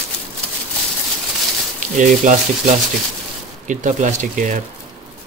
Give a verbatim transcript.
ये plastic plastic कितना plastic है यार।